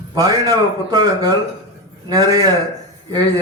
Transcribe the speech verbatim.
வைணவ புத்தகங்கள் நிறைய எழுதி